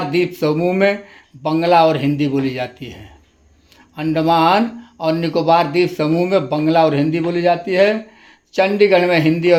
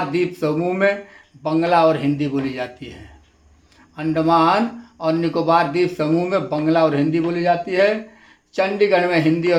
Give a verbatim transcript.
द्वीप समूह में बंगला और हिंदी बोली जाती है। अंडमान और निकोबार द्वीप समूह में बंगला और हिंदी बोली जाती है। चंडीगढ़ में हिंदी और